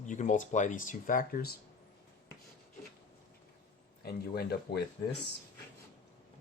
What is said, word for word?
you can multiply these two factors, and you end up with this.